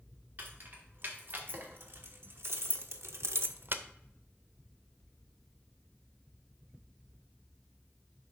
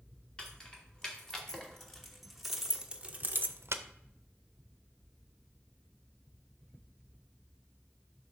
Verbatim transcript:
(no speech)